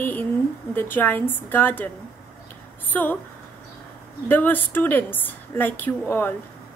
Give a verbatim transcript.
in the giant's garden. So there were students like you all